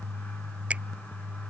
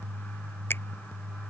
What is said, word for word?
(no speech)